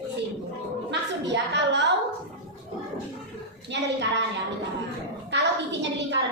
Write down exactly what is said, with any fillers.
Maksud dia kalau ini ada lingkaran ya, lingkaran. Kalau titiknya di lingkaran